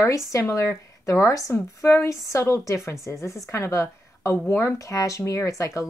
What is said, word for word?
Very similar. There are some very subtle differences. This is kind of a, a warm cashmere. It's like a